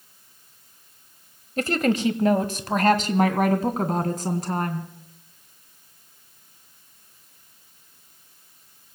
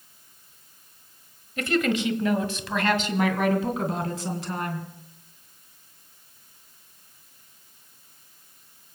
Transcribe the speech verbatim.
If you can keep notes, perhaps you might write a book about it sometime.